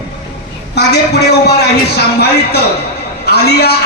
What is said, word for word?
मागे पुढे उभा राही सांभाळीत आलिया